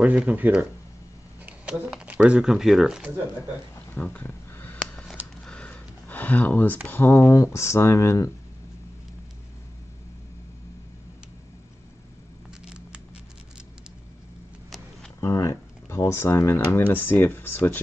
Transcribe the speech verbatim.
Where's your computer? What is it? Where's your computer? Is it? Okay. Okay. That was Paul Simon. Alright, Paul Simon. I'm gonna see if switching